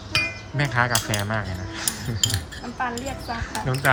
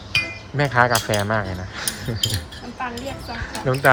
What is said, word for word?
แม่ค้ากาแฟมากเลยนะน้ำตาลเรียกจ้ะน้ำตาล